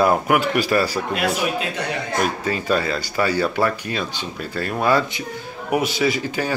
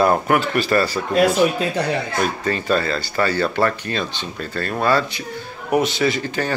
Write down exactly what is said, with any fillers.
Ah, quanto custa essa com essa? oitenta reais. oitenta reais. Tá aí a plaquinha do cinquenta e um Arte, ou seja, e tem